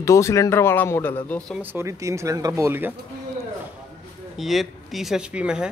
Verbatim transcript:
दो सिलेंडर वाला मॉडल है दोस्तों, मैं सॉरी तीन सिलेंडर बोल गया। ये तीस एच पी में है।